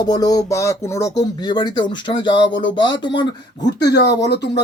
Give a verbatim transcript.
বলো বা কোনো রকম বিয়েবাড়িতে অনুষ্ঠানে যাওয়া বলো বা তোমার ঘুরতে যাওয়া বলো, তোমরা